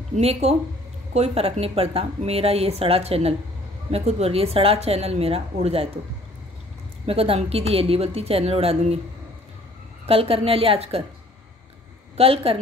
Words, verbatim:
मेरे को कोई फ़र्क नहीं पड़ता मेरा ये सड़ा चैनल, मैं खुद बोल रही है सड़ा चैनल मेरा उड़ जाए तो। मेरे को धमकी दी है ली, बोलती चैनल उड़ा दूँगी। कल करने वाली आज कर, कल करने